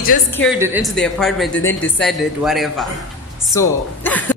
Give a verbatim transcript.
Just carried it into the apartment and then decided whatever. So